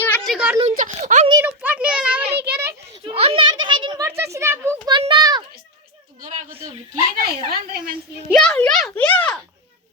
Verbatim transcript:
मात्र गर्नुहुन्छ अंगिनु पर्ने लावनी के रे अनुहार देखाइदिनु पर्छ सिधा मुख बन्द गराको त के नै हेर्न रे मान्छेले यो यो यो